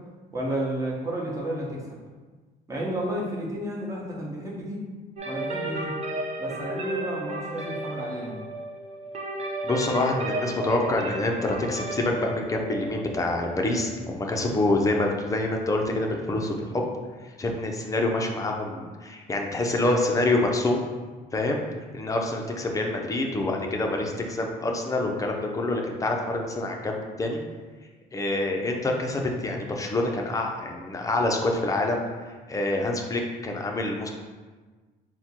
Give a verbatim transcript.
ولا الكره الايطاليه اللي هتكسب؟ مع ان والله الفرقتين يعني الواحد لا كان بيحب دي ولا بيحب دي، بس هنعمل ايه بقى؟ الماتش لازم نتفرج عليه. بص، انا واحد من الناس متوقع ان الانتر هتكسب. سيبك بقى من الجنب اليمين بتاع باريس، هم كسبوا زي ما زي ما انت قلت كده بالفلوس وبالحب. شايف ان السيناريو ماشي معاهم، يعني تحس ان هو السيناريو مرسوم. فاهم ان ارسنال تكسب ريال مدريد وبعد كده باريس تكسب ارسنال والكلام ده كله. لكن تعالى اتفرج مثلا على الجنب التاني. آه، انتر كسبت، يعني برشلونة كان أع... يعني من اعلى سكواد في العالم. آه، هانس فليك كان عامل